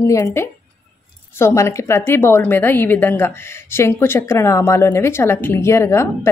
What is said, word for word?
అంటే సో మనకి ప్రతి బౌల్ మీద ఈ విధంగా శంకు చక్ర నామాలు అనేవి చాలా క్లియర్గా